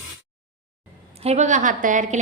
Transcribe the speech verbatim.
हे बघा, हा तयार केला